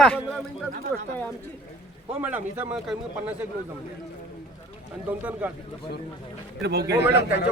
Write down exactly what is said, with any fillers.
पंधरा मिनिटाची गोष्ट आहे आमची. हो मॅडम, इथं मग कमी पन्नास एक लोक जमले आणि दोन दोन गाडी. हो मॅडम, त्यांच्या